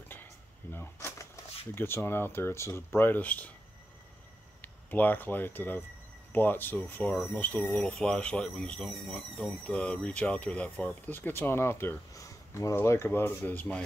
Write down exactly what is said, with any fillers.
you know, it gets on out there. It's the brightest black light that I've bought so far. Most of the little flashlight ones don't want, don't uh, reach out there that far, but this gets on out there. And what I like about it is my